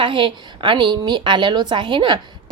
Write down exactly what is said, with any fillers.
आहे आणि मी आलेलोच आहे ना,